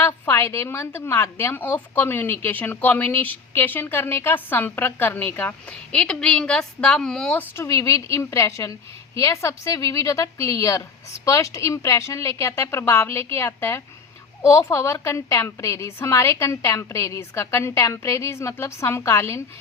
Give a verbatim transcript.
फायदेमंद माध्यम of communication, communication करने का, संपर्क करने का। It bring us the most vivid impression, यह सबसे विविड होता है, क्लियर, स्पष्ट इम्प्रेशन लेके आता है, प्रभाव लेके आता है। ऑफ आवर कंटेम्परेरीज, हमारे कंटेम्परेरीज का, कंटेम्परेरीज मतलब समकालीन,